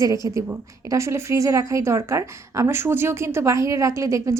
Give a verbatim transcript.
রেখে দিব। এটা আসলে ফ্রিজে রাখাই দরকার। আমরা সুজিও কিন্তু বাহিরে রাখলে দেখবেন